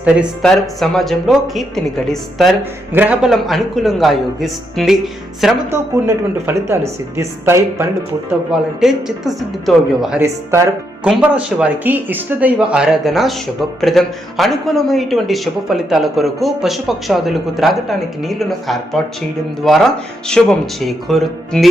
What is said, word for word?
ధరిస్తారు. సమాజంలో కీర్తిని గడిస్తారు. గ్రహబలం అనుకూలంగా యోగిస్తుంది. శ్రమతో కూడినటువంటి ఫలితాలు సిద్ధిస్తాయి. పనులు పూర్తవ్వాలంటే చిత్తశుద్ధితో వ్యవహరిస్తారు. కుంభరాశి వారికి ఇష్టదైవ ఆరాధన శుభప్రదం. అనుకూలమైనటువంటి శుభ ఫలితాల కొరకు పశుపక్షాదులకు త్రాగటానికి నీళ్లను ఏర్పాటు చేయడం ద్వారా శుభం చేకూరుతుంది.